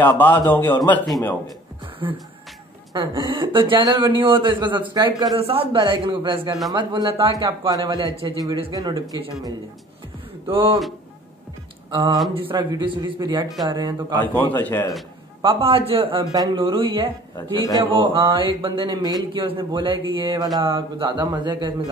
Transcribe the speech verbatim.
आबाद होंगे और मस्ती में होंगे। तो चैनल पर न्यू हो तो इसको सब्सक्राइब कर दो, साथ बेल आइकन को प्रेस करना मत भूलना ताकि आपको आने वाले अच्छी अच्छी वीडियोस के नोटिफिकेशन मिल जाए। तो आ, हम जिस तरह वीडियो सीरीज पे रिएक्ट कर रहे हैं तो आज कौन सा शहर है पापा? आज बेंगलुरु ही है। ठीक है, वो आ, एक बंदे ने मेल किया, उसने बोला है कि ये वाला ज्यादा मजे का इसमें